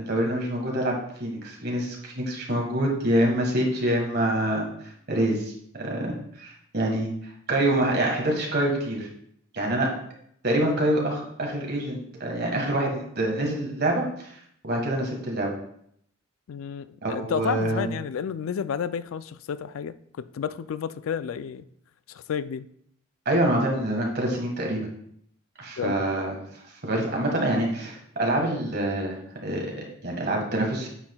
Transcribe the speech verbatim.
لو اللي مش موجود ألعب فينيكس. فينيكس فينيكس مش موجود، يا إما سيج يا إما ريز. آه يعني كايو ما يعني حضرتش كايو كتير. يعني أنا تقريبا كايو أخ... آخر ايجنت، يعني آخر واحد نزل لعبة، وبعد كده أنا سبت اللعبة. مم، انت أو قطعت من زمان يعني، لانه نزل بعدها باين خمس شخصيات او حاجه، كنت بدخل كل فتره كده الاقي شخصيه جديده. أيوة أنا قطعت من زمان ثلاث سنين تقريبا. ف... بجد. فبقيت عامة يعني ألعاب ال... آه، يعني ألعاب التنافس